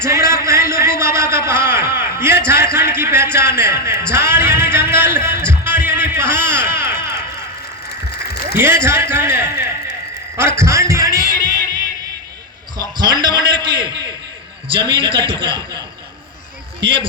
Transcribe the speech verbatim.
जुमरा कहें लुगू बाबा का पहाड़, ये झारखंड की पहचान है। झाड़ यानी जंगल, झाड़ यानी पहाड़, ये झारखंड है। और खंड यानी खंड मंडल की जमीन का टुकड़ा, ये